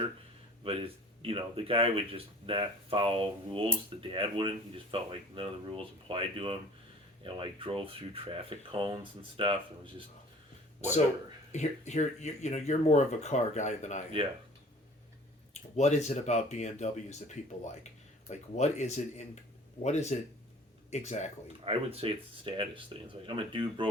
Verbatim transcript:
but it's, you know, the guy would just not follow rules. The dad wouldn't. He just felt like none of the rules applied to him, and like drove through traffic cones and stuff. And it was just whatever. So here, here, you, you know, you're more of a car guy than I am. Yeah. What is it about B M Ws that people like? Like, what is it in? What is it exactly? I would say it's the status thing. It's like, I'm a dude, bro.